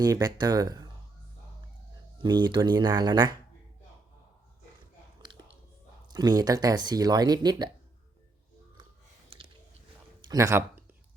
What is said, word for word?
มี better มีตัวนี้นานแล้วนะมีตั้งแต่สี่ร้อยนิดๆอ่ะนะครับ